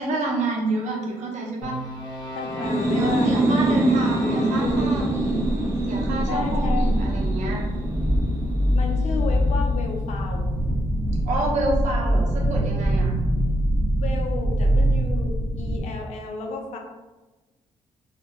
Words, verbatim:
ใช้พลังงานเยอะอะ คิวเข้าใจใช่เปล่า? เยอะ เสียค่าเดินทาง เสียค่าข้าว เสียค่าใเช่าห้อช่ ง ๆ อะไรอย่างเงี้ย มันชื่อเว็บว่า Wellfound อ๋อ Wellfound เหรอ สะกดยังไงอะ? Well W E L L แล้วก็ F